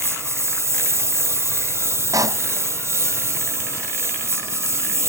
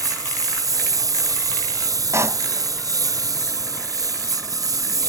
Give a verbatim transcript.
(no speech)